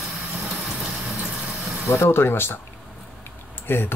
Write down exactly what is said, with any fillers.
綿を取りました。えー